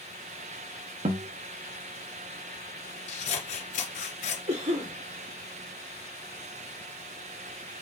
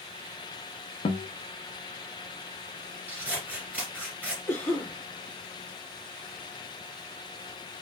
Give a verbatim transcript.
(no speech)